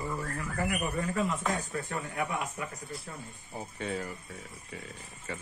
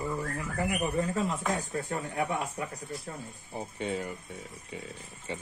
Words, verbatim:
Oh, makanya kalau bilang ini kan masuknya ekspresionis, apa abstrak ekspresionis. Oke, oke, oke.